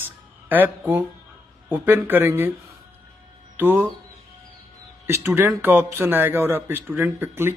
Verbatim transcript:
app को open करेंगे तो स्टूडेंट का ऑप्शन आएगा और आप स्टूडेंट पे क्लिक